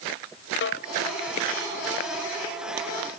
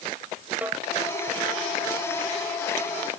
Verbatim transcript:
(no speech)